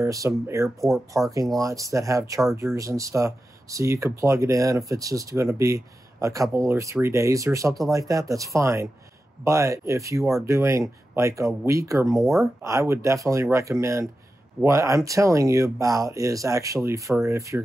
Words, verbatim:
are some airport parking lots that have chargers and stuff. So you can plug it in if it's just going to be a couple or three days or something like that. That's fine. But if you are doing like a week or more, I would definitely recommend. What I'm telling you about is actually for if you're